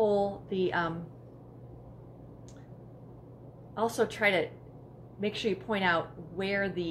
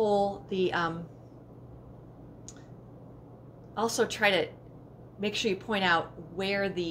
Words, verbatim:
pull the, um, also try to make sure you point out where the